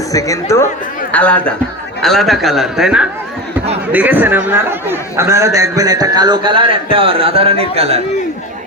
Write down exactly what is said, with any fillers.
কিন্তু আলাদা আলাদা কালার, তাই না? দেখেছেন আপনারা? আপনারা দেখবেন একটা কালো কালার, একটা রাধারানীর কালার।